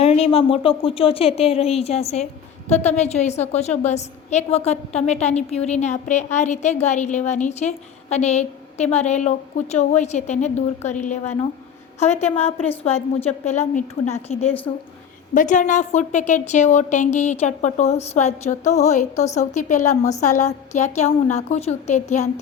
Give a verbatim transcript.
બરણીમાં મોટો કૂચો છે તે રહી જશે. તો તમે જોઈ શકો છો. બસ એક વખત ટમેટાની પ્યુરીને આપણે આ રીતે ગાળી લેવાની છે અને તેમાં રહેલો કૂચો હોય છે તેને દૂર કરી લેવાનો. હવે તેમાં આપણે સ્વાદ મુજબ પહેલાં મીઠું નાખી દઈશું. બજારના ફૂડ પેકેટ જેવો ટેંગી ચટપટો સ્વાદ જોતો હોય તો સૌથી પહેલાં મસાલા ક્યાં ક્યાં હું નાખું છું તે ધ્યાનથી